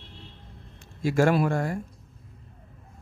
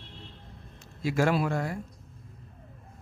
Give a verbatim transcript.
ये गर्म हो रहा है।